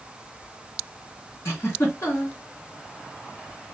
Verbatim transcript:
(no speech)